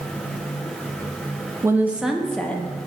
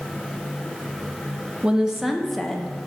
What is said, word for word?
When the sun set,